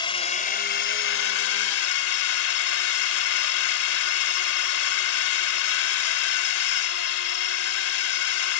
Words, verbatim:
(no speech)